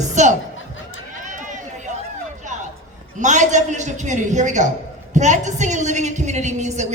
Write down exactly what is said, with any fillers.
So, my definition of community, here we go. Practicing and living in community means that we